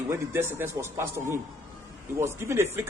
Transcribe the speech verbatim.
When the death sentence was passed on him, he was given a free